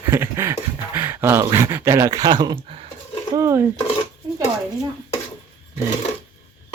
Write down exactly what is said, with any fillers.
อ๋อแต่ละคำโอ้ยมันจ่อยนี่เนาะ